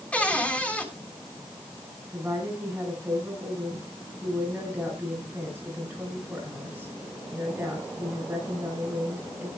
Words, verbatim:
Provided he had a favorable wind, he would no doubt be in France within twenty-four hours. No doubt he had reckoned on the wind and